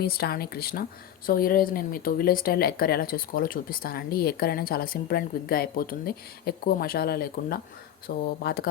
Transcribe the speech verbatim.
మీ Shravani Krishna. So ఈరోజు నేను మీతో విలేజ్ స్టైల్ ఎగ్ కర్రీ ఎలా చేసుకోవాలో చూపిస్తానండి. ఈ ఎగ్ కర్రీ అనేది చాలా సింపుల్ అండ్ క్విక్గా అయిపోతుంది, ఎక్కువ మసాలా లేకుండా. సో పాతకాలం